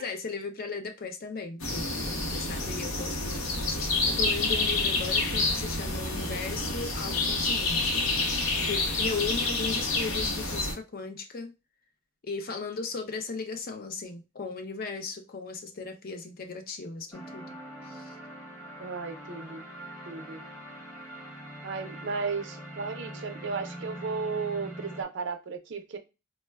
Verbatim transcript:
É, esse livro pra ler depois também. Sabe, eu tô, eu tô lendo um livro agora que se chama Universo Autoconsciente, que reúne alguns estudos de física quântica e falando sobre essa ligação, assim, com o universo, com essas terapias integrativas, com tudo. Ai, tudo, tudo. Ai, mas, Laurite, eu acho que eu vou precisar parar por aqui, porque